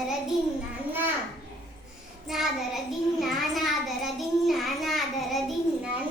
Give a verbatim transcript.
ನಾದರ ದಿನ್ನ ನಾದರ ದಿನ್ನ ನಾದರ ದಿನ್ನ